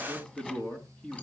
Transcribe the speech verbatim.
with the door, he